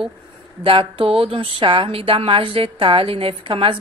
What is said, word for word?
dá todo um charme e dá mais detalhe, né? Fica mais